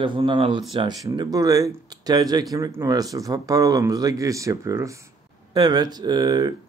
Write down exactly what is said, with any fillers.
Telefondan anlatacağım şimdi. Buraya T C kimlik numarası parolamızla giriş yapıyoruz. Evet. E,